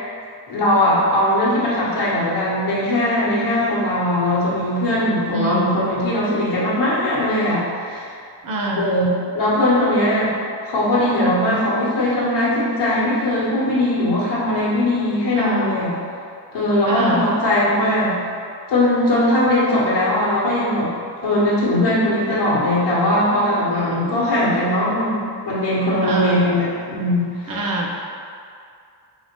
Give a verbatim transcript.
เราอะเอาเรื่องที่ประทับใจก่อนแล้วกัน ในแค่ ในแค่คนเราอะ เราจะมีเพื่อนของเราอยู่คนหนึ่งที่เราสนิทกันมาก ๆ เลยอะ อเออ า แล้วเพื่อนคนเนี้ยเขาก็ดีกับเรามาก เขาไม่เคยทำร้ายจิตใจ ไม่เคยพูดไม่ดี หรือว่าทำอะไรไม่ดีให้เราเลยอะ เออ เราก็ประทับอา ใจมาก ๆ จน จนทั้งเรียนจบไปแล้วอะ เราก็ยังแบบ เออ นึกถึงเพื่อนคนนี้ตลอดเลย แต่ว่าพอหลัง ๆ ก็ห่างกันเนาะ มัน มันเรียนคนละโรงเรียนอา กันน่ะ อืม อา